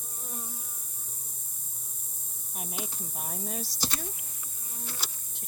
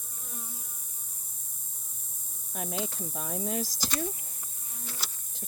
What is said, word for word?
I may combine those two to